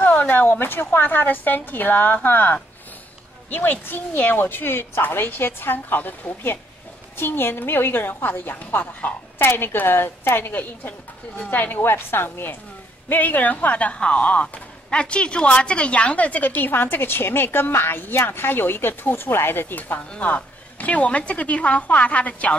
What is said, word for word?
后呢，我们去画他的身体了哈。因为今年我去找了一些参考的图片，今年没有一个人画的羊画的好，在那个在那个 internet 就是在那个 web 上面，没有一个人画的好啊。那记住啊，这个羊的这个地方，这个前面跟马一样，它有一个凸出来的地方啊，所以我们这个地方画它的脚。